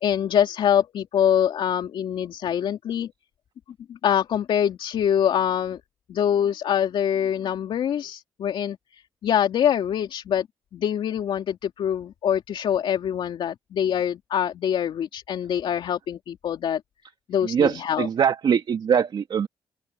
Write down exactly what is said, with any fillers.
and just help people um in need silently, uh compared to um those other numbers wherein, yeah, they are rich, but they really wanted to prove or to show everyone that they are uh, they are rich and they are helping people that those need Yes, help. exactly, exactly.